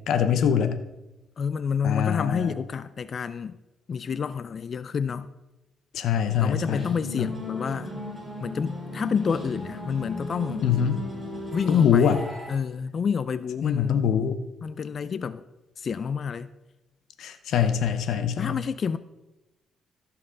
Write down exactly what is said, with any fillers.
ก็อาจจะไม่สู้แหละเออมันมันอ่มันก็ทำให้าโอกาสในการมีชีวิตรอดของเราเนี่ยเยอะขึ้นเนาะใช่ใช่เราไม่จำใช่เป็นต้องไปเสี่ยงแบบว่าเหมือนจะถ้าเป็นตัวอื่นเนี่ยมันเหมือนจะต้องอือฮึวิ่งต้องออกไปบู๊อ่ะเออต้องวิ่งออกไปบู๊มันนี่มันต้องบู๊มันเป็นอะไรที่แบบเสี่ยงมากๆเลยใช่ใช่ใช่ใช่ ถ้าไม่ใช่เกม